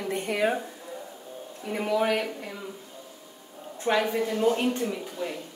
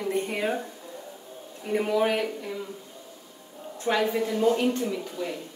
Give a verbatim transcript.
and the hair in a more um, private and more intimate way.